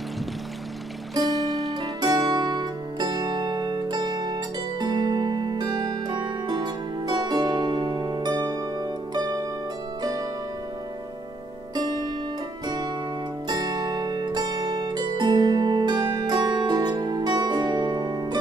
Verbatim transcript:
(no speech)